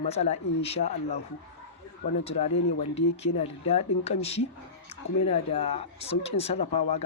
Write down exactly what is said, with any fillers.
matsala insha Allahu. Wannan turare ne wanda yake yana da daɗin ƙamshi kuma yana da sauƙin sarrafawa.